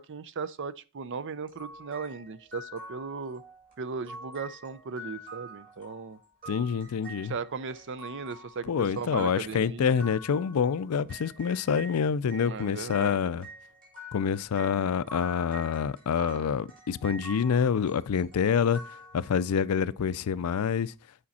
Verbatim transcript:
que a gente tá só, tipo, não vendendo produto nela ainda. A gente tá só pelo, pela divulgação por ali, sabe? Então... Entendi, entendi. A gente tá começando ainda, só consegue... Pô, então, acho que a internet é um bom lugar pra vocês começarem mesmo, entendeu? É, começar... É começar a, a expandir, né, a clientela, a fazer a galera conhecer mais.